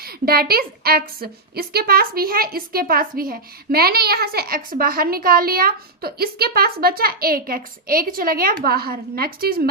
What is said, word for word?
Date is x. इसके पास भी है, इसके पास भी है। मैंने यहाँ से एक्स बाहर निकाल लिया तो इसके पास बचा एक एक्स, एक चला गया बाहर। Next is